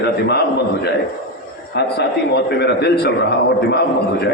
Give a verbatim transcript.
मेरा दिमाग बंद हो जाए, हादसाती मौत पे मेरा दिल चल रहा और दिमाग बंद हो जाए।